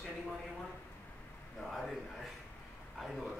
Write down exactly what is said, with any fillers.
Any money on it? No, I didn't. I, I didn't know what